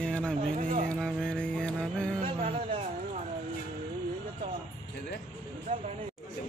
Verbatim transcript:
ఏనా